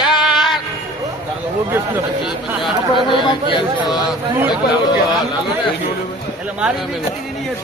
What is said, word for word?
એટલે મારી